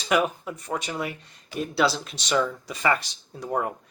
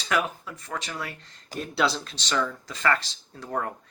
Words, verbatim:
So, unfortunately, it doesn't concern the facts in the world.